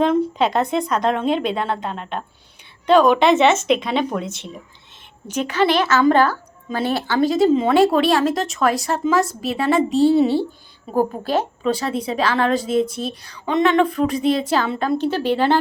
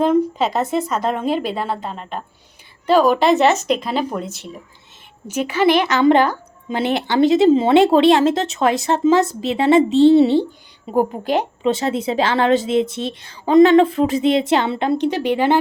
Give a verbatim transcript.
ফ্যাকাশে সাদা রঙের বেদানার দানাটা, তো ওটা জাস্ট এখানে পড়েছিল। যেখানে আমরা মানে আমি যদি মনে করি আমি তো ছয় সাত মাস বেদানা দিইনি গপুকে প্রসাদ হিসেবে, আনারস দিয়েছি, অন্যান্য ফ্রুটস দিয়েছি, আমটাম, কিন্তু বেদানা